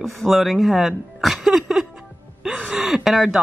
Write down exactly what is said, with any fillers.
floating head. And our dog